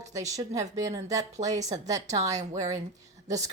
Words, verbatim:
they shouldn't have been in that place at that time, wherein the